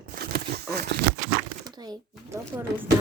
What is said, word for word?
O, tutaj do porównywania.